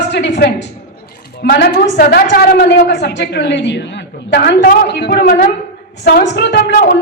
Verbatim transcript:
Different. మనకు సదాచారం అనే ఒక సబ్జెక్ట్ ఉండేది, దాంతో ఇప్పుడు మనం సంస్కృతంలో ఉన్న